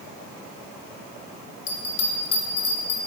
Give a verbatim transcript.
(no speech)